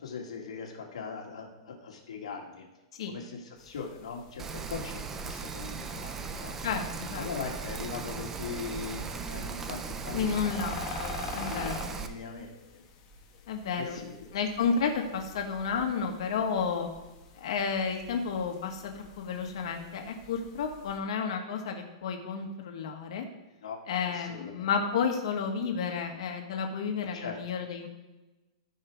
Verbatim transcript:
So se se se riesco anche a a a a spiegarmi, Sì. come sensazione, no, ceh un po' ci Certo, certo. Però ecco è arrivato così In nulla, è vero. È Eh vero. sì. Nel concreto è passato un anno, però, ehm, il tempo passa troppo velocemente e purtroppo non è una cosa che puoi controllare, No, ehm, ma assolutamente. puoi solo vivere e te la puoi vivere nel Certo. migliore dei